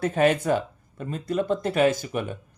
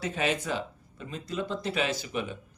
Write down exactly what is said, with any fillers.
पत्ते खेळायचा, तर मी तिला पत्ते खेळायला शिकवलं.